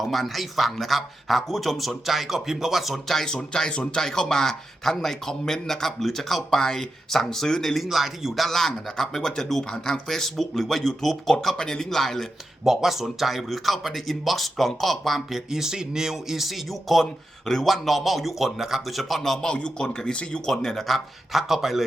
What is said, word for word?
ของมันให้ฟังนะครับหากคุณผู้ชมสนใจก็พิมพ์คำว่าสนใจสนใจสนใจเข้ามาทั้งในคอมเมนต์นะครับหรือจะเข้าไปสั่งซื้อในลิงก์ไลน์ที่อยู่ด้านล่างนะครับไม่ว่าจะดูผ่านทาง Facebook หรือว่า YouTube กดเข้าไปในลิงก์ไลน์เลยบอกว่าสนใจหรือเข้าไปในอินบ็อกซ์กล่องข้อความเพจ Easy New Easy ยุคนหรือว่า Normal ยุคนนะครับโดยเฉพาะ Normal ยุคนกับ Easy ยุคนเนี่ยนะครับทักเข้าไปเลย